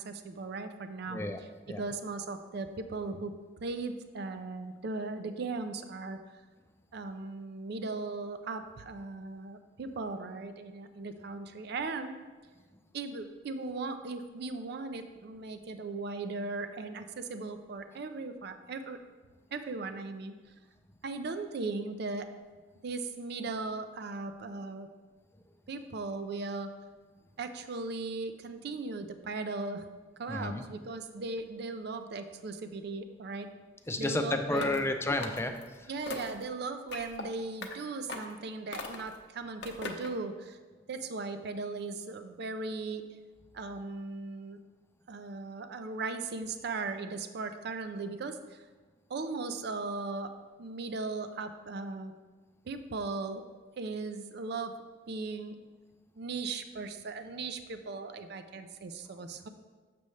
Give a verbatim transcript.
accessible, right, for now, Yeah, yeah, because most of the people who played uh, the the games are um, middle up uh, people, right, in, in the country. And if if we want if we wanted to make it wider and accessible for everyone, every, everyone, I mean, I don't think that this middle up uh, people will actually continue the paddle clubs Mhm. because they they love the exclusivity, right? It's They just a love when temporary trend, yeah. yeah, yeah, they love when they do something that not common people do. That's why pedal is a very um, uh, a rising star in the sport currently, because almost uh, middle up uh, people is love being niche person, niche people, if I can say so. So